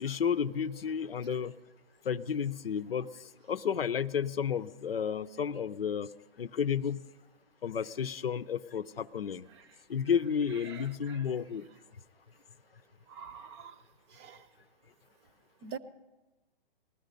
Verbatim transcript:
It showed the beauty and the fragility, but also highlighted some of uh, some of the incredible conversation efforts happening. It gave me a little more hope. That